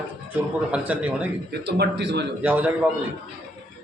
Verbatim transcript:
चोर को हलचल नहीं होने की, फिर तो मट्टी समझो क्या हो जाएगी बाबू जी।